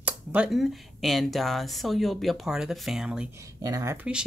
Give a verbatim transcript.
button, and uh, so you'll be a part of the family, and I appreciate